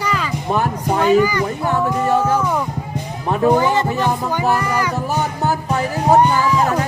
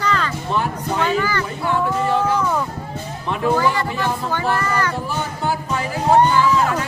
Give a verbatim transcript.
มันไฟสวยงามทีเดียวครับมาดูว่าพญามังกรจะลอดมันไฟได้งดงาม